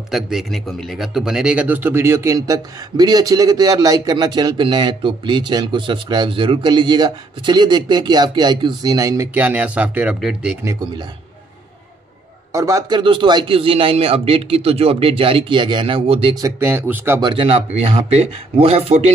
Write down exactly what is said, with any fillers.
तक देखने को मिलेगा। तो बने रहेगा दोस्तों वीडियो के एंड तक। वीडियो अच्छी लगे तो यार लाइक करना, चैनल पे नए हैं तो प्लीज़ चैनल को सब्सक्राइब जरूर कर लीजिएगा। तो चलिए देखते हैं कि आपके आई क्यू ज़ी नाइन में क्या नया सॉफ्टवेयर अपडेट देखने को मिला है। और बात करें दोस्तों आई क्यू ज़ी नाइन में अपडेट की, तो जो अपडेट जारी किया गया है ना, वो देख सकते हैं उसका वर्जन आप यहाँ पे वो है फोर्टीन